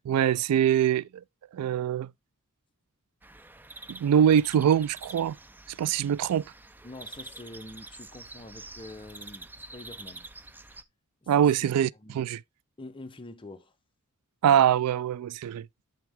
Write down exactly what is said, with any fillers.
Ouais, c'est euh, No Way to Home, je crois. Je sais pas si je me trompe. Non, ça c'est. Tu confonds avec euh, Spider-Man. Ah ouais, c'est C'est vrai, j'ai euh, confondu. In- Infinite War. Ah ouais, ouais, ouais, c'est vrai.